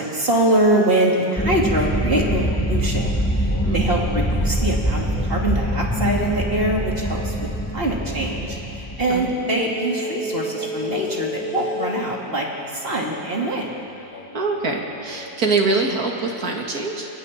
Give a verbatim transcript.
solar, wind, and hydro create pollution. They help reduce the amount of carbon dioxide in the air, which helps with climate change. And they use resources from nature that won't run out, like the sun and wind. Oh, okay. Can they really help with climate change?